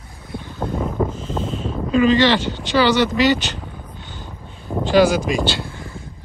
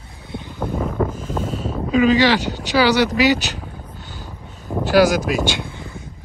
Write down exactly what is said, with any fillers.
Who do we got? Charles at the beach. Charles at the beach.